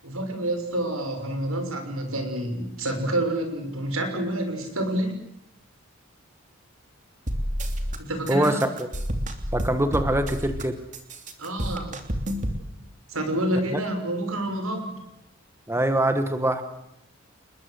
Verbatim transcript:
وفاكر يا اسطى في رمضان ساعة ما كان فاكر بقول لك انت مش عارف، خد بالك نسيت اكل ايه؟ انت هو فاكرها؟ ساعة ساعة كان بيطلب حاجات كتير كده. اه، ساعة بقول لك ايه ده، هو بكره رمضان. ايوه قعد يطلب واحد.